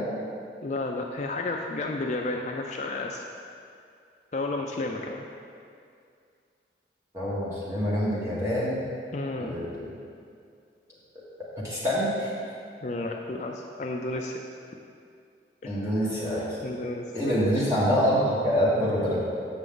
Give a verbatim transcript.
لا لا، هي حاجة في جنب اليابان، حاجة في شرق آسيا، دولة مسلمة كمان. دولة مسلمة جنب اليابان. امم آه، باكستان. لا للأسف، إندونيسيا. اندونيسيا. ايه اندونيسيا. ده، اندونيسيا عندها ارض كأكبر بلد.